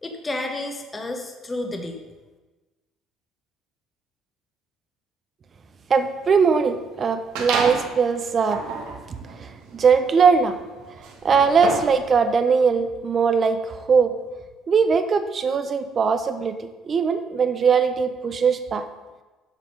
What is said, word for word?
It carries us through the day. Every morning, uh, life feels uh, gentler now, uh, less like a denial, more like hope. We wake up choosing possibility even when reality pushes back.